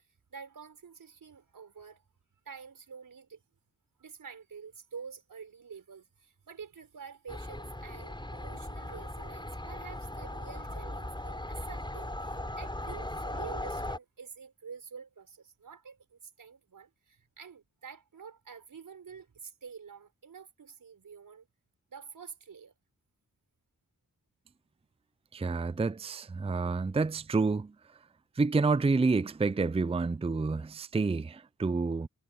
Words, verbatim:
That consistency over time slowly di- dismantles those early labels, but it requires patience and emotional resilience. Perhaps the real challenge is something that we fully understand is a gradual process, not an instant one, and that not everyone will stay long enough to see beyond the first layer. Yeah, that's uh, that's true. We cannot really expect everyone to stay to